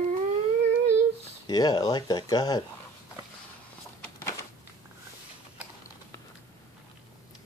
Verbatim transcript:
Yeah, I like that. Go ahead.